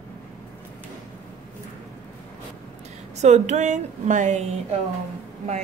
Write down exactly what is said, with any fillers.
So doing my um my